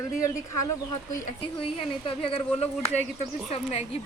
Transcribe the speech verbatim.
जल्दी जल्दी खा लो, बहुत कोई ऐसी हुई है, नहीं तो अभी अगर वो लोग उठ जाएगी तो फिर सब मैगी